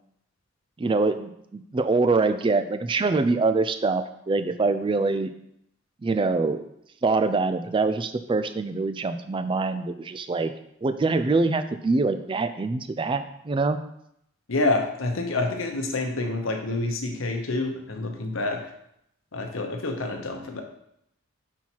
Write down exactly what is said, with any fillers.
you know, the older I get, like I'm sure there'll be other stuff, like if I really, you know, thought about it, but that was just the first thing that really jumped to my mind. That was just like, what did I really have to be like that into that, you know? Yeah, I think I think I had the same thing with, like, Louis C K too, and looking back, I feel I feel kinda dumb for that.